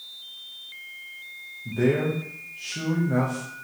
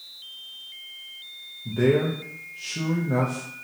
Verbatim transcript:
There, sure enough,